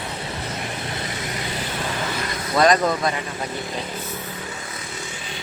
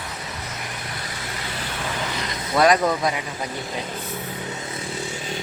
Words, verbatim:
Wala go para kapag friends.